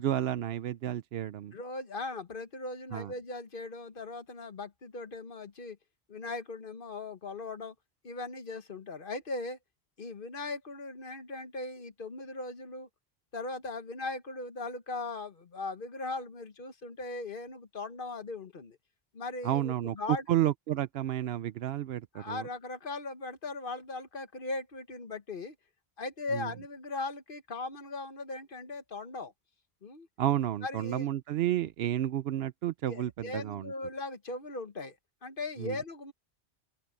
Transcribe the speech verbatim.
రోజు అలా నైవేద్యాలు చేయడం. రోజు ఆ! ప్రతిరోజు ఆ! నైవేద్యాలు చేయడం, తర్వాత నా భక్తితోటేమో వచ్చి వినాయకుడినేమో కొలవడం, ఇవన్నీ చేస్తుంటారు. అయితే ఈ వినాయకుడినేంటంటే ఈ తొమ్మిది రోజులు తర్వాత వినాయకుడు తాలూకా ఆహ్, విగ్రహాలు మీరు చూస్తుంటే ఏనుగు తొండం అది ఉంటుంది. మరి అవునవును. గాడ్ ఒక్కొక్కళ్ళు ఒక్కో రకమైన విగ్రహాలు ఆ! పెడతారు. రకరకాలు పెడతారు వాళ్ళ తాలూకా క్రియేటివిటీని బట్టి. అయితే హ్మ్. అన్ని విగ్రహాలకి కామన్‌గా ఉన్నదేంటంటే తొండం. హ్మ్. అవునవును. మరి తొండముంటది. ఏనుగుకున్నట్టు ఏ చెవులు పెద్దగా ఉంటది. ఏనుగులాగా చెవులుంటాయి. అంటే హ్మ్. ఏనుగు